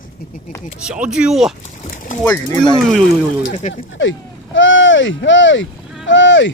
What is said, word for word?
小巨物，喂，你来！呦呦呦呦呦呦！哎哎哎哎！